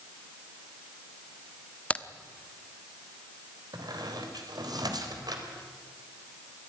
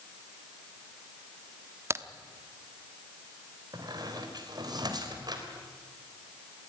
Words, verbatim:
(no speech)